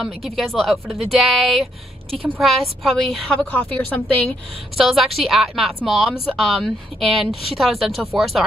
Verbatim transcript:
Um, give you guys a little outfit of the day, decompress, probably have a coffee or something. Stella's actually at Matt's mom's, um, and she thought it was done till four, so